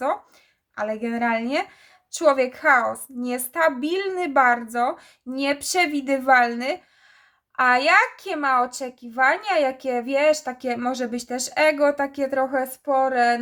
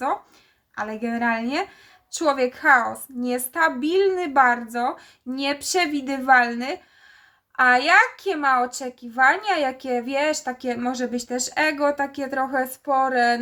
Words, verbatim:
to, ale generalnie człowiek chaos, niestabilny bardzo, nieprzewidywalny, a jakie ma oczekiwania, jakie wiesz, takie może być też ego takie trochę spore.